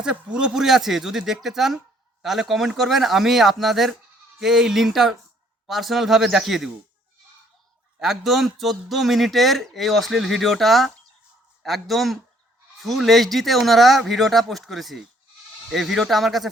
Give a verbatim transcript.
আচ্ছা পুরোপুরি আছে, যদি দেখতে চান তাহলে কমেন্ট করবেন, আমি আপনাদেরকে এই লিঙ্কটা পার্সোনালভাবে দেখিয়ে দিব। একদম চোদ্দো মিনিটের এই অশ্লীল ভিডিওটা একদম ফুল এইচডিতে ওনারা ভিডিওটা পোস্ট করেছি। এই ভিডিওটা আমার কাছে